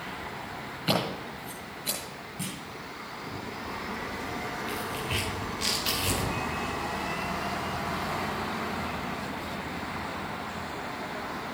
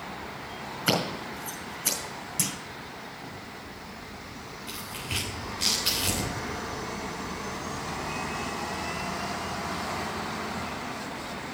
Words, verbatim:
(no speech)